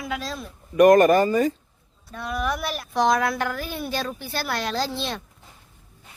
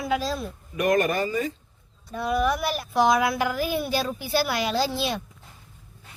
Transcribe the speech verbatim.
ഡോളറാന്ന് ഡോളറൊന്നല്ല four hundred Indian rupees അയാള് കഞ്ഞിയാ